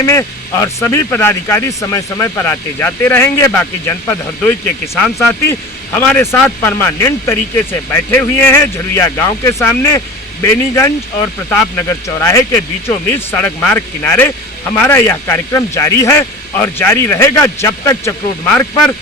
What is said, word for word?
में और सभी पदाधिकारी समय समय पर आते जाते रहेंगे। बाकी जनपद हरदोई के किसान साथी हमारे साथ परमानेंट तरीके से बैठे हुए हैं। झुरिया गांव के सामने बेनीगंज और प्रताप नगर चौराहे के बीचों बीच सड़क मार्ग किनारे हमारा यह कार्यक्रम जारी है और जारी रहेगा जब तक चक्रोट मार्ग पर